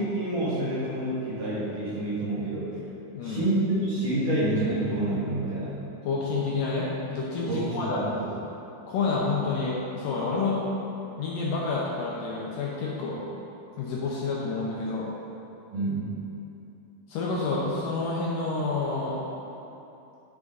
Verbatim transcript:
にもうそれで友達いっていう人もいると思うけど、うん。死んでる知りたい道がどうなのかみたいな。好奇心的なね、どっちみち好奇心コアな的な。コアなほんとに、そう、俺も人間バカだとかなんだけど、最近結構図星だと思うんだけど、うん。それこそその辺の